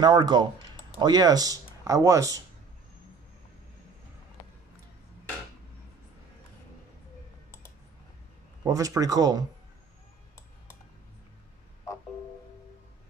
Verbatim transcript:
An hour ago. Oh yes, I was. Wolf is pretty cool.